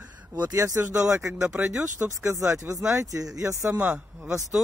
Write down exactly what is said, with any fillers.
Вот, я все ждала, когда пройдет, чтобы сказать. Вы знаете, я сама в восторге.